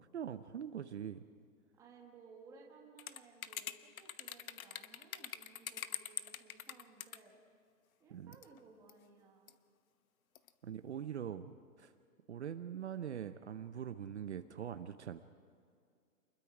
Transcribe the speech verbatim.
그냥 하는 거지. 아니 뭐 오래 가면은 뭐 소셜 기회를 많이 하는 분들도 괜찮은데 일상에서 많이야. 아니 오히려 오랜만에 안부를 묻는 게 더 안 좋지 않나?